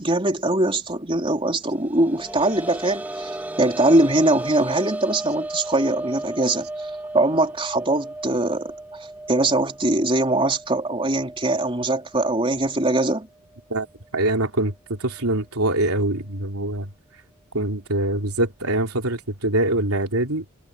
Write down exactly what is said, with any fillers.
جامد قوي يا اسطى، جامد قوي يا اسطى، و- وتتعلم بقى فاهم. يعني تتعلم هنا وهنا. هل انت مثلا وانت صغير قبل كده في اجازه عمرك حضرت آه، يعني مثلا رحت زي معسكر او ايا كان او مذاكره او ايا كان في الاجازه؟ الحقيقة أنا كنت طفل انطوائي أوي، اللي هو كنت بالذات أيام فترة الابتدائي والإعدادي